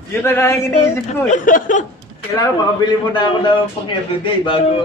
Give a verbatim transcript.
Yun na nga ang iniisip ko eh. Kailangan makabili muna ako ng pang everyday bago